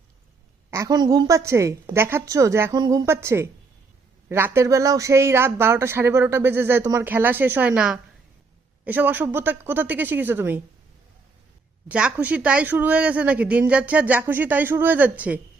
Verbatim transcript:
এখন ঘুম পাচ্ছে? দেখাচ্ছ যে এখন ঘুম পাচ্ছে? রাতের বেলাও সেই রাত বারোটা সাড়ে বারোটা বেজে যায়, তোমার খেলা শেষ হয় না। এসব অসভ্যতা কোথা থেকে শিখেছো তুমি? যা খুশি তাই শুরু হয়ে গেছে নাকি? দিন যাচ্ছে আর যা খুশি তাই শুরু হয়ে যাচ্ছে।